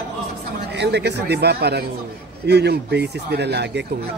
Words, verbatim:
And kasi diba parang yun yung basis nila lagi kung